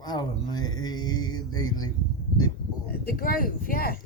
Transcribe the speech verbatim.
Alan, he, he, he, he, he, The Grove, yeah.